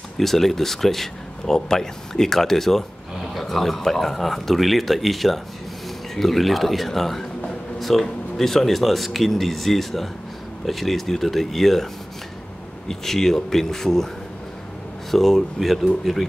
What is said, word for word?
You select the scratch or bite, ikat so, bite uh, to relieve the itch uh, to relieve the itch. Uh. So this one is not a skin disease, uh, actually it's due to the ear, itchy or painful. So we have to